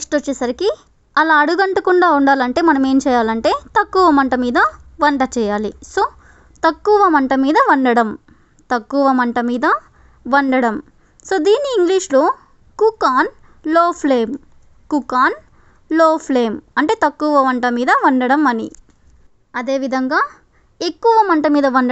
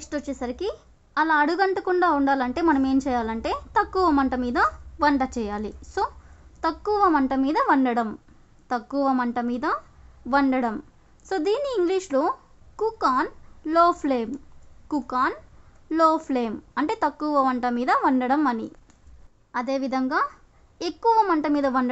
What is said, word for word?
Next వచ్చేసరికి అలా అడుగంటకుండా ఉండాలంటే మనం ఏం చేయాలంటే తక్కువ మంట మీద వంట చేయాలి. సో తక్కువ మంట మీద వండడం, తక్కువ మంట మీద వండడం. సో దీన్ని ఇంగ్లీష్లో కుక్ ఆన్ లో ఫ్లేమ్, కుక్ ఆన్ లో ఫ్లేమ్ అంటే తక్కువ మంట మీద వండడం అని. అదేవిధంగా ఎక్కువ మంట మీద వండడం